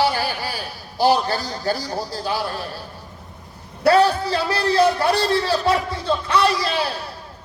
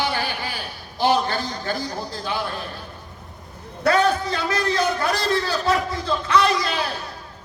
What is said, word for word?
रहे हैं और गरीब गरीब होते जा रहे हैं। देश की अमीरी और गरीबी में बढ़ती जो खाई है